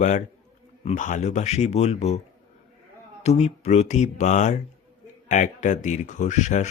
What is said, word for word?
একবার ভালোবাসি বলবো, তুমি প্রতিবার একটা দীর্ঘশ্বাস